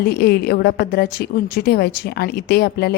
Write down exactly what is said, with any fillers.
खाली येईल एवढा पदराची उंची ठेवायची आणि इथे आपल्याला